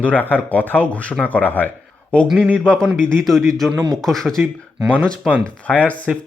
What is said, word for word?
রাখার কথাও ঘোষণা করা হয়। অগ্নি নির্বাপন বিধি তৈরির জন্য মুখ্য সচিব মনোজ পন্থ ফায়ার সেফটি